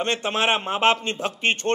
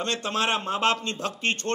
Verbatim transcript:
તમે તમારા મા બાપની ભક્તિ છોડી